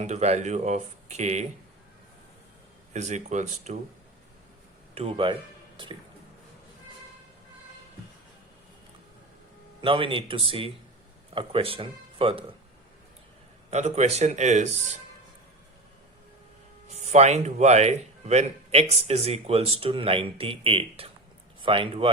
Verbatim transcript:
the value of k is equals to two by three. Now we need to see a question further. Now the question is, find y when x is equals to ninety-eight. Find y